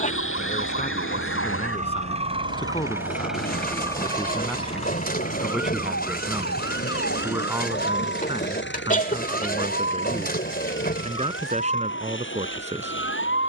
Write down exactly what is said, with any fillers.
They established in Ingleside to call the club the two semesters, of which he had great knowledge, who were all of them his friends, responsible ones of the youth, and got possession of all the fortresses.